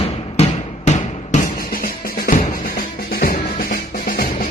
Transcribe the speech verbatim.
(no speech)